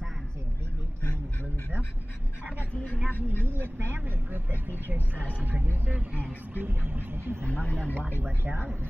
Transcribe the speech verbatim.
Time said B B King of Bluesville. I've got some music out from the Immediate Family, a group that features uh, some producers and studio musicians, among them Waddy Wachau.